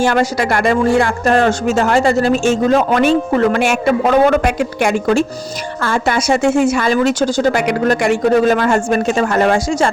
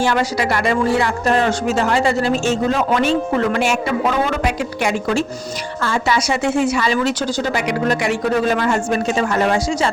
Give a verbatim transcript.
আবার সেটা গার্ডার মুড়িয়ে রাখতে হয়, অসুবিধা হয়, তার জন্য আমি এইগুলো অনেকগুলো মানে একটা বড় বড় প্যাকেট ক্যারি করি। আর তার সাথে সেই ঝালমুড়ি ছোট ছোট প্যাকেটগুলো ক্যারি করি, ওগুলো আমার হাজব্যান্ড খেতে ভালোবাসে।